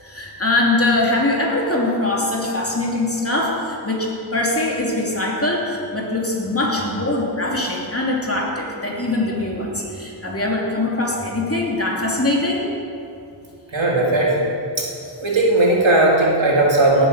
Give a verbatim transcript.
And uh, have you ever come across such fascinating stuff which per se is recycled but looks much more ravishing and attractive than even the new ones? Have you ever come across anything that fascinating? Yeah, definitely. We think many kayaking items are